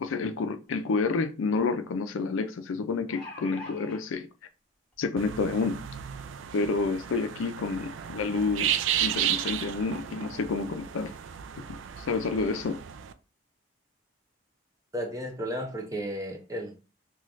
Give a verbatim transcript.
O sea, el, Q- el Q R no lo reconoce la Alexa. Se supone que con el Q R se, se conecta de uno. Pero estoy aquí con la luz intermitente aún y no sé cómo conectar. ¿Sabes algo de eso? O sea, tienes problemas porque el,